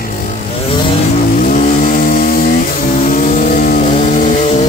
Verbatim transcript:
(no speech)